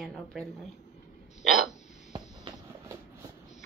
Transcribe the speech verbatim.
or Brindley. No.